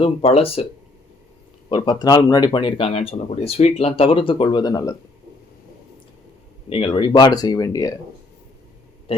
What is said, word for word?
அதுவும் பழசு ஒரு பத்து நாள் முன்னாடி பண்ணியிருக்காங்கன்னு சொல்லக்கூடிய ஸ்வீட்லாம் தவிர்த்து கொள்வது நல்லது. நீங்கள் வழிபாடு செய்ய வேண்டிய